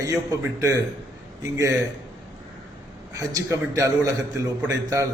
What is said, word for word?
கையொப்பமிட்டு இங்கே ஹஜ் கமிட்டி அலுவலகத்தில் ஒப்படைத்தால்